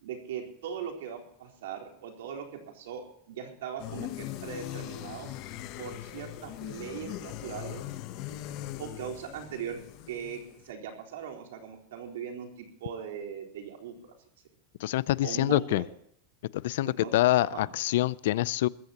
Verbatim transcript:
de que todo lo que va a pasar o todo lo que pasó ya estaba como que predeterminado por ciertas leyes naturales o causas anteriores que, o sea, ya pasaron, o sea, como que estamos viviendo un tipo de déjà vu, por así decirlo. Entonces me estás diciendo que, me estás diciendo que cada acción tiene su